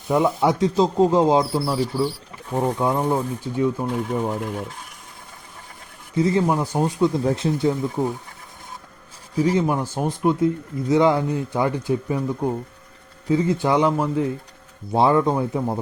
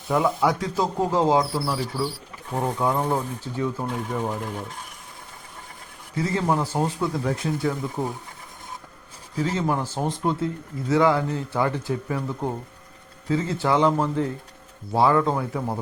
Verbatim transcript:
చాలా అతి తక్కువగా వాడుతున్నారు ఇప్పుడు. పూర్వకాలంలో నిత్య జీవితంలో ఇవే వాడేవారు. తిరిగి మన సంస్కృతిని రక్షించేందుకు, తిరిగి మన సంస్కృతి ఇదిరా అని చాటి చెప్పేందుకు తిరిగి చాలామంది వాడటం అయితే మొదలు